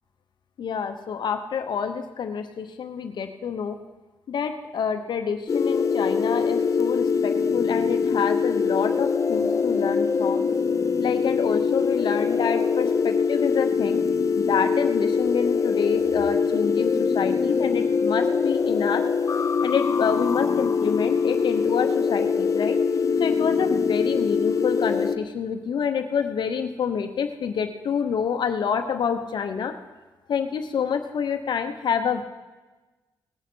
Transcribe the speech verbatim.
Yeah, so after all this conversation, we get to know that uh, tradition in China is so respectful and it has a lot of things to learn from. Like, and also we learned that perspective is a thing that is missing in today's uh, changing societies, and it must be in us, and it uh, we must implement it into our societies, right? So it was a very meaningful conversation with you, and it was very informative. We get to know a lot about China. Thank you so much for your time. Have a